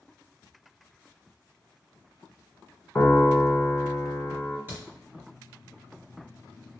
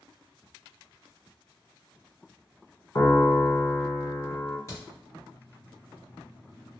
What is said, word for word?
(no speech)